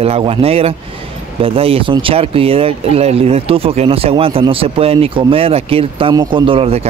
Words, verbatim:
las aguas negras, ¿verdad? Y son charcos y era el estufo que no se aguanta, no se puede ni comer, aquí estamos con dolor de cabeza.